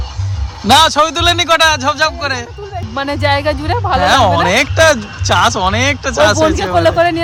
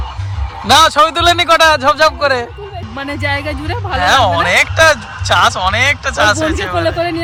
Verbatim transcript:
না ছবি তুলেনি কটা ঝপঝপ করে মানে জায়গা জুড়ে ভালো অনেকটা চাষ অনেকটা চাষ হয়েছে।